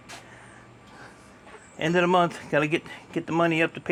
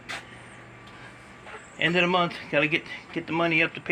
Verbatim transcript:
End of the month, gotta get get the money up to pay